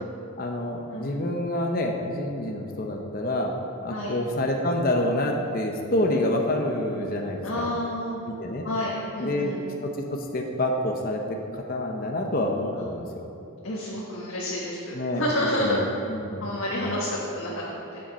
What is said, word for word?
あの、自分がね、人事の人だったら、あ、はい。こうされたんだろうなってストーリーが分かるじゃないですか、あ見てね。あ、はい。うんうで、ん。一つ一つステップアップをされてく方なんだなとは思うと思うんすよ。え、すごく嬉しいです。ね、ですね。うーん、あんまりはい。話したことなかったんで。